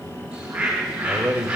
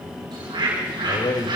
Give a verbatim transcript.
Alrighty.